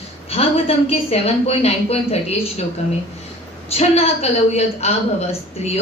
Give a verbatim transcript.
भागवतम के seven point nine point thirty eight श्लोक में छन्ना कलौ यद आभव स्त्रियो